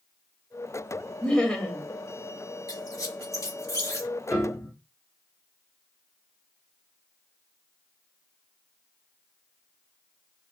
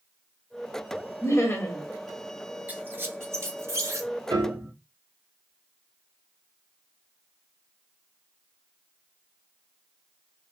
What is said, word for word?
(no speech)